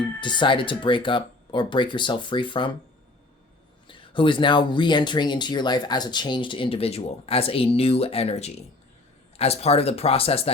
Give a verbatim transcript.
decided to break up or break yourself free from, who is now re-entering into your life as a changed individual, as a new energy, as part of the process that